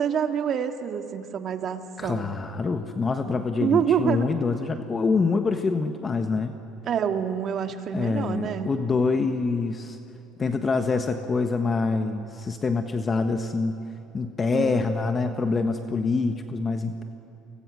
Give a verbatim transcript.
Você já viu esses, assim, que são mais ação? Claro. Nossa, Tropa de Elite um e dois. Eu já... O um eu prefiro muito mais, né? É, o um eu acho que foi melhor, é, né? O dois tenta trazer essa coisa mais sistematizada, assim, interna, né? Problemas políticos mais